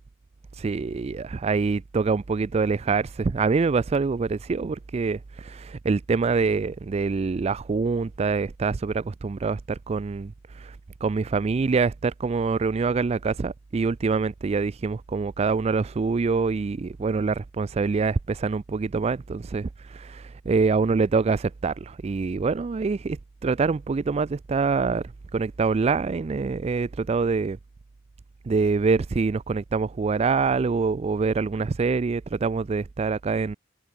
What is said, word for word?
Sí, ya, ahí toca un poquito alejarse. A mí me pasó algo parecido porque el tema de, de la junta, estaba súper acostumbrado a estar con, con mi familia, a estar como reunido acá en la casa y últimamente ya dijimos como cada uno a lo suyo y bueno, las responsabilidades pesan un poquito más, entonces eh, a uno le toca aceptarlo. Y bueno, ahí es tratar un poquito más de estar conectado online, eh, he tratado de de ver si nos conectamos a jugar algo o ver alguna serie. Tratamos de estar acá en